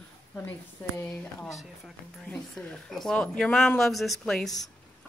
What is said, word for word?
Let me see. Uh, Let me see if I can bring. Let me see if this well, one your mom loves this place.